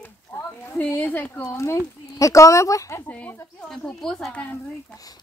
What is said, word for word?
Sí, se come. ¿Se come pues? Sí, en pupusa, acá en rica.